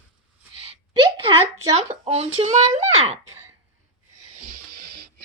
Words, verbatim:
Big Cat jumped onto my lap.